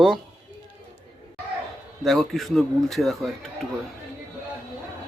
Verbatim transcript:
দেখো কি সুন্দর গুলছে, দেখো একটু একটু করে।